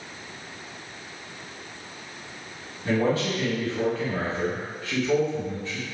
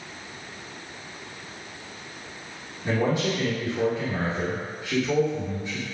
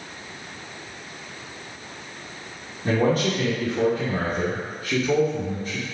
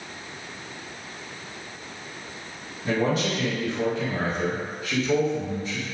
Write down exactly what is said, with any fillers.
And when she came before King Arthur, she told him she